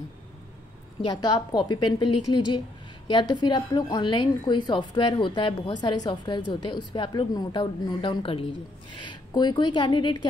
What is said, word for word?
या तो आप कॉपी पेन पे लिख लीजिए, या तो फिर आप लोग ऑनलाइन कोई सॉफ्टवेयर होता है, बहुत सारे सॉफ्टवेयर्स होते हैं, उस पर आप लोग नोट आउट नोट डाउन कर लीजिए। कोई कोई कैंडिडेट क्या